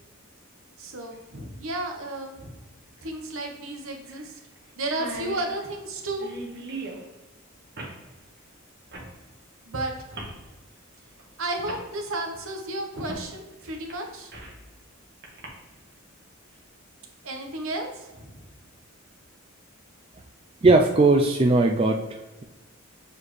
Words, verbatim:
So yeah, uh, things like these exist. There are few other things too. But I hope this answers your question pretty much. Anything else? Yeah, of course, you know, I got